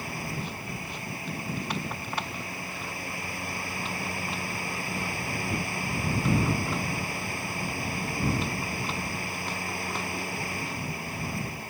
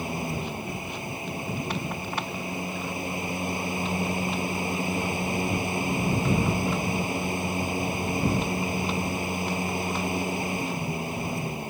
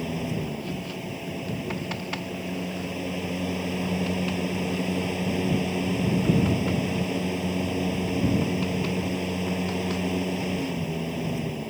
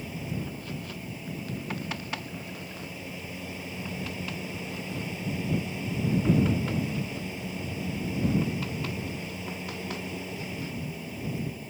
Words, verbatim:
(no speech)